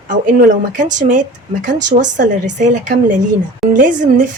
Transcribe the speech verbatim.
أو إنه لو ما كانش مات ما كانش وصل الرسالة كاملة لينا. لازم نفهم